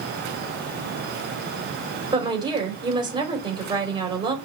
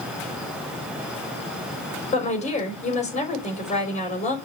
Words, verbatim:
But my dear, you must never think of riding out alone.